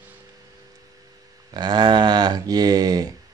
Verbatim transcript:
À, về